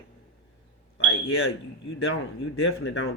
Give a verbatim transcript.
Like, yeah, you, you don't. You definitely don't